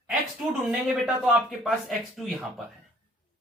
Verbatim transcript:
x to ढूंढेंगे बेटा तो आपके पास एक्स टू यहां पर है,